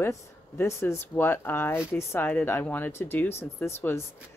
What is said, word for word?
with. This is what I decided I wanted to do, since this was